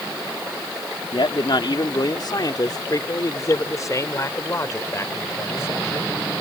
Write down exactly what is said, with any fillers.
Yet did not even brilliant scientists frequently exhibit the same lack of logic back in the twentieth century.